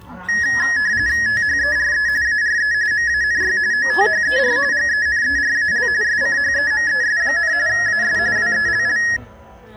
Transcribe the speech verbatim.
덧주?